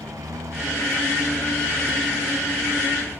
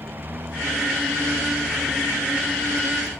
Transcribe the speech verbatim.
(no speech)